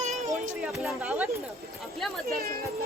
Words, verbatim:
कोणतरी आपल्या गावातनं आपल्या मतदारसंघात